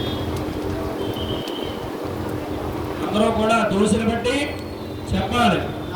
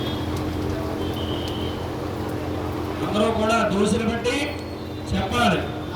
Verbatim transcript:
అందరూ కూడా దోషులు బట్టి చెప్పాలి.